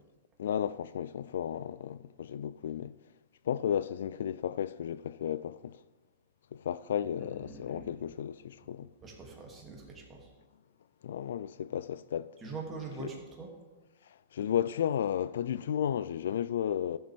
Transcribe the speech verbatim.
Non, non, franchement, ils sont forts, hein. Moi, j'ai beaucoup aimé. Je pense entre Assassin's Creed et Far Cry ce que j'ai préféré par contre. Parce que Far Cry, euh, c'est vraiment quelque chose aussi, je trouve. Moi, je préfère Assassin's Creed, je pense. Non, moi, je sais pas, ça stat. Tu joues un peu aux jeux de voiture, toi? Jeux de voiture, euh, pas du tout, hein. J'ai jamais joué à